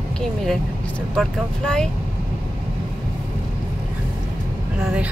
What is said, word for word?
Aquí miren, este es el Park and Fly. Para dejar